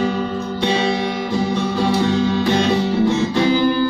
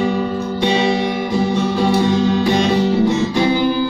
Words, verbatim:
(no speech)